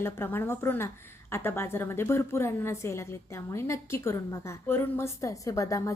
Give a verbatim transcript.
प्रमाण वापरू ना. आता बाजारामध्ये भरपूर अननस यायला लागले, त्यामुळे नक्की करून बघा. वरून मस्त असे बदाम